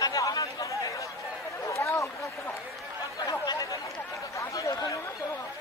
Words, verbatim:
चलो